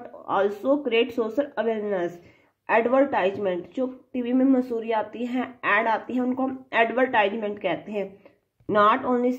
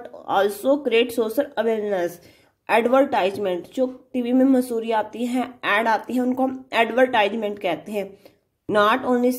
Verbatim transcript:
Also create social awareness. Advertisement, जो TV में मसूरी आती हैं, ऐड आती हैं, उनको हम एडवर्टाइजमेंट कहते हैं। Not only